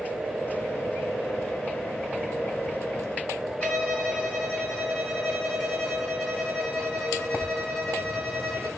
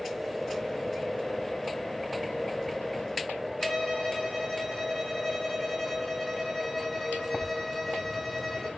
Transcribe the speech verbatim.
(no speech)